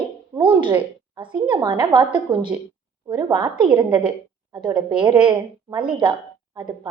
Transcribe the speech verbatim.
மூன்று. அசிங்கமான வாத்து குஞ்சு. ஒரு வாத்து இருந்தது. அதோட பேரு மல்லிகா. அது